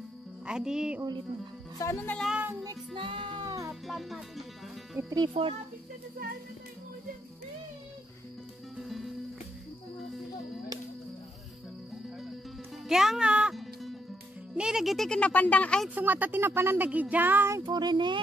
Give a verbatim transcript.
Adi, ulit mo. So ano na lang, next na plan natin, di ba? Eh, three fourth. Kaya nga, nilagiti ka na pandang, ay, sungata tinapanan nagijay, foreigner.